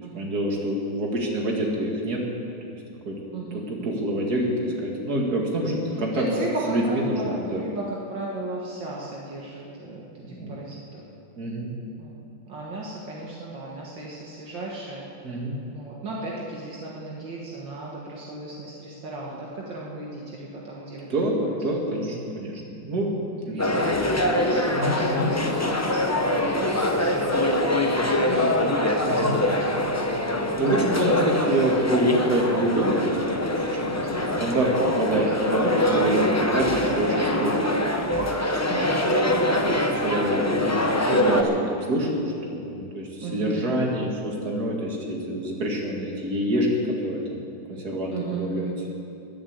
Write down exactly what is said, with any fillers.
Понятное дело, что в обычной воде-то их нет. То есть в какой-то ту- Мгм. ту- тухлой воде где-то искать. Ну, и потому что контакт с Рыба, с людьми должен быть, да. рыба, как правило, вся содержит э, вот этих Вот. паразитов. Мгм. Вот. А мясо, конечно, да, мясо, если свежайшее. Мгм. Вот. Но опять-таки здесь надо надеяться на добросовестность ресторана, да, в котором вы едите, либо там, где вы Да, покупаете да, это мясо. конечно, конечно. Ну, Вот. Ведь это всегда рыбное мясо, соответственно. в другом плане, я тоже такое люблю, стандарт попадает туда, и качество очень я так слышал, что, ну, то есть Мгм. содержание и все остальное, то есть все эти запрещенные эти яешки, которые там консерванты Мгм. добавляются.